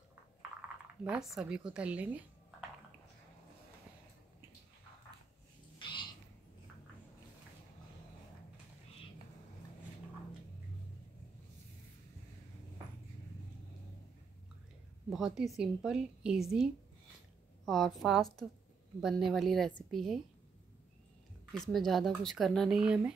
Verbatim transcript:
बस सभी को तल लेंगे। बहुत ही सिंपल, इजी और फास्ट बनने वाली रेसिपी है। इसमें ज़्यादा कुछ करना नहीं है हमें।